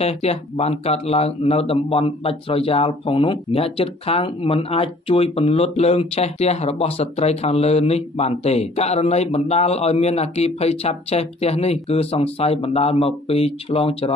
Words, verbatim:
តែផ្ទះបានកើតឡើងនៅតំបន់ដាច់ស្រយាលផងនោះអ្នកជិតខាងមិនអាចជួយពន្លត់លើងឆេះផ្ទះរបស់ស្ត្រីខាងលើនេះបានទេករណីបណ្ដាលឲ្យមានអគ្គិភ័យឆាបឆេះផ្ទះនេះគឺសង្ស័យបណ្ដាលមកពីឆ្លងចរន្ត